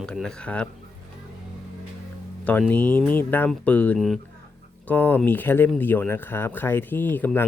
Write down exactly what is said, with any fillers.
กันนะครับตอนนี้มีดด้ามปืนก็มีแค่เล่มเดียวนะครับใครที่กำลัง